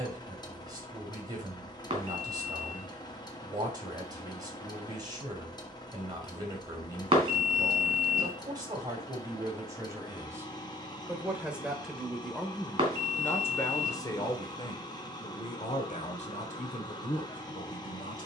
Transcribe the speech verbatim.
will be given and not a stone. Water at least will be surer and not vinegar mingled with bone. Of course the heart will be where the treasure is. But what has that to do with the argument? Not bound to say all we think, but we are bound not even to do it.